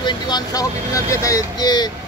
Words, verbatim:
twenty one সহ বিভিন্ন যে যে